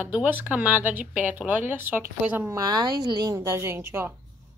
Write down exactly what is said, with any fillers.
Duas camadas de pétala, olha só que coisa mais linda, gente, ó.